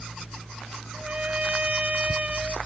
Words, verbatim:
(no speech)